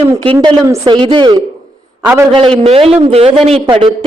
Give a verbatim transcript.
கிண்டலும் செய்து அவர்களை மேலும் வேதனைப்படுத்தி